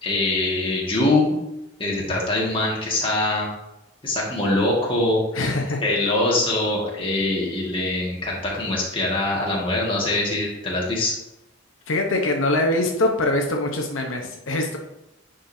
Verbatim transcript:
Eh, You, eh, se trata de un man que está, está como loco, celoso, eh, y le encanta como espiar a, a la mujer, no sé si te las has visto. Fíjate que no la he visto, pero he visto muchos memes. He visto